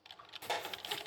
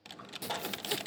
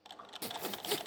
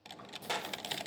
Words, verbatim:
(no speech)